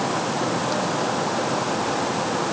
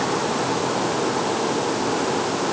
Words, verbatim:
(no speech)